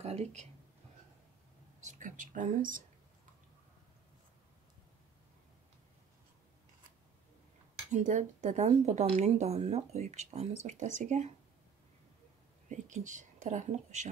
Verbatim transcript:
kalik surkab chiqamiz. Endi bittadan bodomning donini qo'yib chiqamiz o'rtasiga va ikkinchi tarafini qo'shamiz.